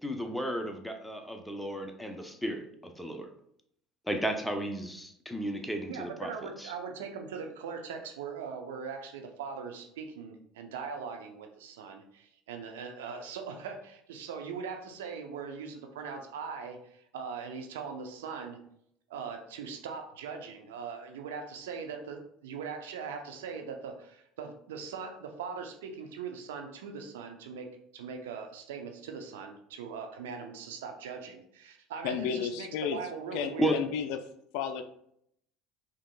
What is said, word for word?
through the word of God, uh, of the Lord and the Spirit of the Lord. Like that's how he's communicating to Yeah, the but then I would prophets. I would take them to the clear text where uh, where actually the Father is speaking and dialoguing with the Son, and the uh, uh, so so you would have to say where it uses the pronouns I, uh, and he's telling the Son uh, to stop judging. Uh, you would have to say that the you would actually have to say that the the the Son the Father speaking through the Son to the Son to make to make uh, statements to the Son to uh, command him to stop judging. I mean, Can it be the just makes the spirit, Bible really can weird. Well, can be the Father.